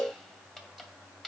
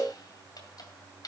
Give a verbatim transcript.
(no speech)